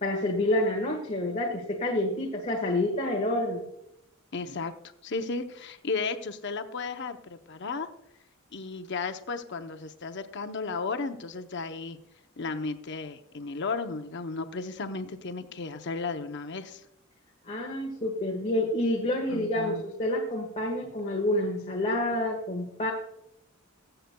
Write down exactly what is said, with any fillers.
para servirla en la noche, ¿verdad? Que esté calientita, o sea, salidita del horno. Exacto, sí, sí. Y de hecho usted la puede dejar preparada y ya después cuando se esté acercando la hora, entonces ya ahí la mete en el horno, digamos, no precisamente tiene que hacerla de una vez. Ah, súper bien. Y Gloria, digamos, usted la acompaña con alguna ensalada, con pan.